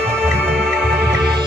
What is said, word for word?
(no speech)